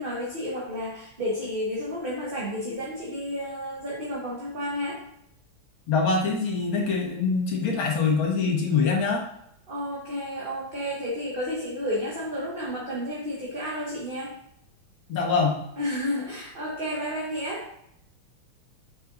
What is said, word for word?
nói với chị, hoặc là để chị ví dụ lúc đấy mà rảnh thì chị dẫn chị đi, ơ, dẫn đi vòng vòng tham quan ha. Dạ vâng, thế thì nên cái chị viết lại rồi có gì chị gửi em nhá. OK, OK, thế thì có gì chị gửi nhá, xong rồi lúc nào mà cần thêm thì thì cứ alo chị nha. Dạ vâng. OK, bye bye Nghĩa.